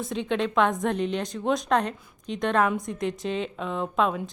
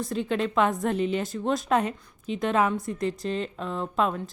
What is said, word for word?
दुसरीकडे पास झालेली अशी गोष्ट आहे की तर राम सीतेचे पावन